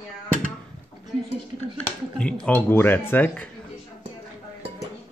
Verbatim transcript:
I ogórecek.